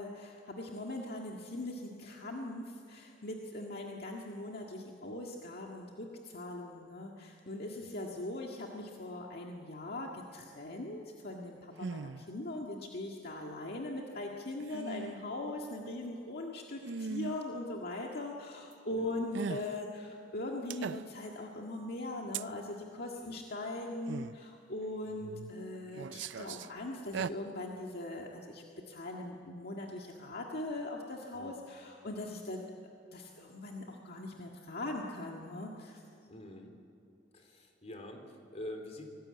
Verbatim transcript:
habe ich momentan einen ziemlichen Kampf mit meinen ganzen monatlichen Ausgaben und Rückzahlungen. Ne? Nun ist es ja so, ich habe mich vor einem Jahr getrennt von dem Papa meiner Kinder und jetzt stehe ich da alleine mit drei Kindern, einem Haus, einem riesen Grundstück, Tieren und so weiter. Und ja. äh, irgendwie wird es halt auch immer mehr. Ne? Also die Kosten steigen. Und äh, ich habe auch Angst, dass ja. ich irgendwann diese, also ich bezahle eine monatliche Rate auf das Haus und dass ich dann das irgendwann auch gar nicht mehr tragen kann. Ne? Mhm. Ja, äh, wie sieht